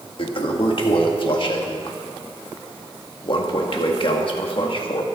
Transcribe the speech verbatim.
The Gerber toilet flushing. one point two eight gallons per flush, four